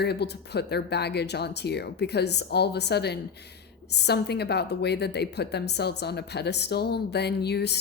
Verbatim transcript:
they're able to put their baggage onto you, because all of a sudden something about the way that they put themselves on a pedestal, then you